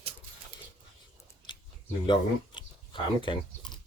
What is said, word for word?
หนึ่งดอกน้ำขามันแข็ง